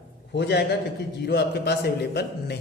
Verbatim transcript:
हो जाएगा क्योंकि जीरो आपके पास अवेलेबल नहीं